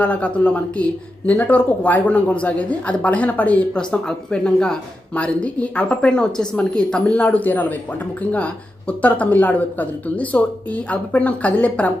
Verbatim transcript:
బంగాళాఖాతంలో మనకి నిన్నటి వరకు ఒక వాయుగుండం కొనసాగేది, అది బలహీనపడి ప్రస్తుతం అల్పపీడనంగా మారింది. ఈ అల్పపీడనం వచ్చేసి మనకి తమిళనాడు తీరాల వైపు అంటే ముఖ్యంగా ఉత్తర తమిళనాడు వైపు కదులుతుంది. సో ఈ అల్పపీడనం కదిలే